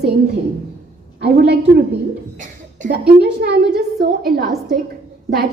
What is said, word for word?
Same thing. I would like to repeat. The English language is so elastic that